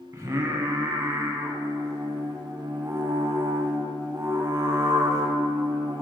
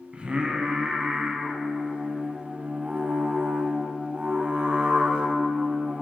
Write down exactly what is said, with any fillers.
(no speech)